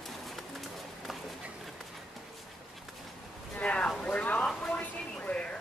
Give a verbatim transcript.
Now, we're not going anywhere.